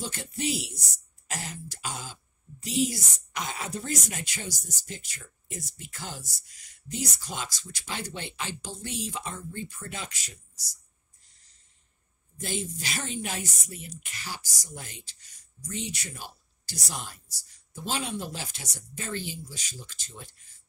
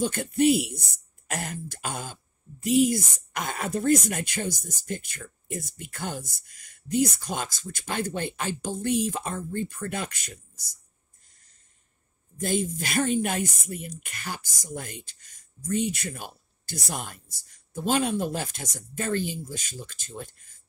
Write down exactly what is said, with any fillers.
look at these, and uh, these, uh, the reason I chose this picture is because these clocks, which, by the way, I believe are reproductions, they very nicely encapsulate regional designs. The one on the left has a very English look to it.